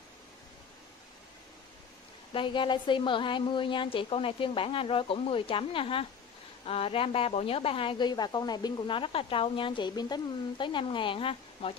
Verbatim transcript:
Đây Galaxy M hai mươi nha anh chị, con này phiên bản Android cũng mười chấm nè ha. À, RAM ba, bộ nhớ ba mươi hai gi ga bai và con này pin của nó rất là trâu nha anh chị, pin tới tới năm ngàn ha. Mọi